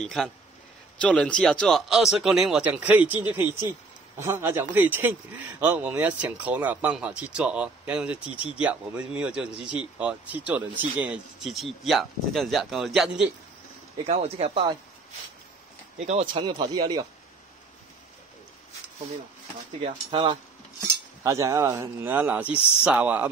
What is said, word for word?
你看，做人气啊，做二十多年，我讲可以进就可以进，啊，他讲不可以进，哦，我们要想头脑办法去做哦，要用这机器架，我们没有这种机器哦，去做人气这样的机器架，就这样子架，给我压进去。你讲我这条把，你讲我长个跑去哪里哦？后面了，好，这个呀，看到吗？他讲要拿拿去烧啊。